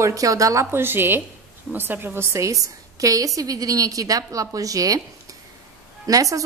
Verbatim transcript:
que é o da Lapogee, vou mostrar pra vocês, que é esse vidrinho aqui da Lapogee. Nessas